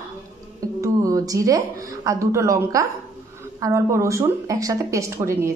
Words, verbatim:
একটু জিরে আর দুটো লঙ্কা আর অল্প রসুন একসাথে পেস্ট করে নিয়েছি।